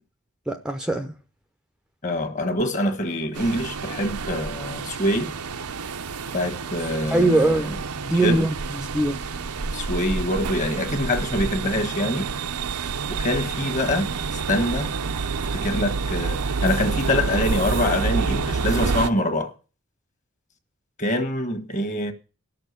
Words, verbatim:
لا اعشقها. اه انا بص، انا في الانجليش بحب سواي بتاعت ايوه اه، دي ام ادل. وانتز دي. سواي برضو يعني اكيد محدش ما بيحبهاش يعني. وكان في بقى، استنى افتكر لك، آه، انا كان في ثلاث اغاني او اربع اغاني انجلش لازم اسمعهم ورا بعض. كان ايه؟